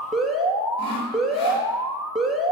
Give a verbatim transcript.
(no speech)